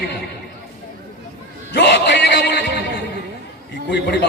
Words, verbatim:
जो कहिएगा बोले कोई बड़ी